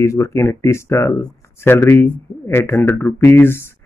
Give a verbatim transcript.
is working at tea stall. Salary eight hundred rupees.